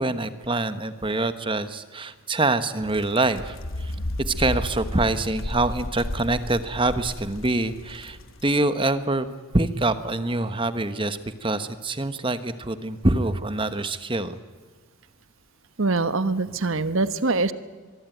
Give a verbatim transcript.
when I plan and prioritize tasks in real life. It's kind of surprising how interconnected hobbies can be. Do you ever pick up a new hobby just because it seems like it would improve another skill? Well, all the time. That's why I